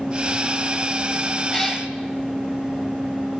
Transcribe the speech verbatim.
(no speech)